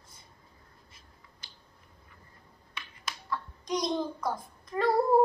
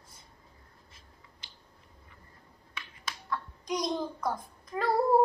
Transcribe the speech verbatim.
A blink of blue.